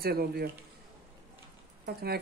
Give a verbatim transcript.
Güzel oluyor. Bakın